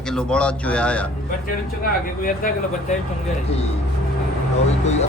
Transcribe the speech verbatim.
kilo ਬੋਲਾ ਚੋਇਆ ਆ ਬੱਚੇ ਨੂੰ ਚੁਗਾ ਕੇ ਕੋਈ ਅੱਧਾ ਕਿਲੋ ਬੱਚਾ ਹੀ ਚੁੰਗਿਆ ਠੀਕ ਉਹ ਵੀ ਕੋਈ